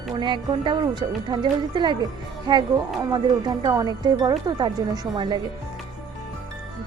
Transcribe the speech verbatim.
পৌনে এক ঘন্টা আবার উঠান ঝাড়ু দিতে লাগে। হ্যাঁ গো, আমাদের উঠানটা অনেকটাই বড় তো, তার জন্য সময় লাগে।